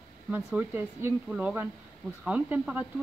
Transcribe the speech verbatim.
Man sollte es irgendwo lagern, wo es Raumtemperatur